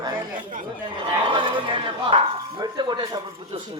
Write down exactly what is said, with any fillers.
మెట్టు కొట్టేటప్పుడు గుర్తొస్తుంది.